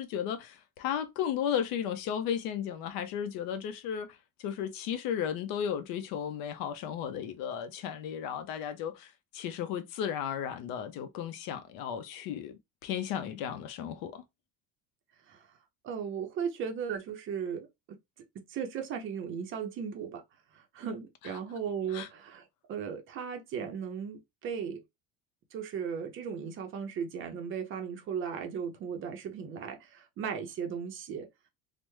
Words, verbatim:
是觉得它更多的是一种消费陷阱呢？还是觉得这是就是其实人都有追求美好生活的一个权利，然后大家就其实会自然而然地就更想要去偏向于这样的生活？呃，我会觉得就是，呃，这这这算是一种营销的进步吧。然后，呃，它既然能被就是这种营销方式既然能被发明出来，就通过短视频来卖一些东西。